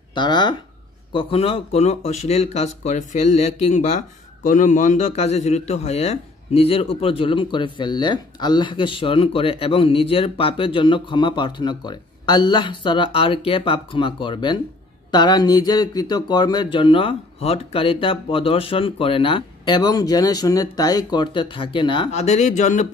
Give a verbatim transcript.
তারা কখনো কোনো অশ্লীল কাজ করে ফেললে কিংবা কোনো মন্দ কাজে জড়িত হয়ে নিজের উপর জুলুম করে ফেললে আল্লাহকে স্মরণ করে এবং নিজের পাপের জন্য ক্ষমা প্রার্থনা করে। আল্লাহ ছাড়া আর কে পাপ ক্ষমা করবেন? তারা নিজের কৃতকর্মের জন্য হঠকারিতা প্রদর্শন করে না এবং জেনে শুনে তাই করতে থাকে না। তাদেরই জন্য